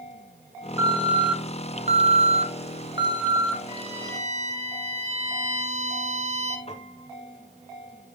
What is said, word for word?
(no speech)